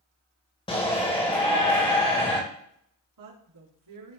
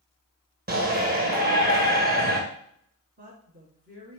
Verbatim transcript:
But the very